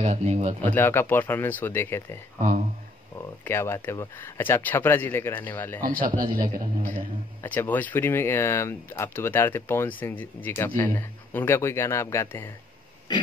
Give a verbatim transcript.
नहीं हुआ था। मतलब आपका परफॉर्मेंस वो देखे थे? हाँ। ओ क्या बात है वो। अच्छा, आप छपरा जिले के रहने वाले हैं? हम छपरा जिले के रहने वाले हैं। अच्छा, भोजपुरी में आप तो बता रहे थे पवन सिंह जी का फैन है, उनका कोई गाना आप गाते हैं?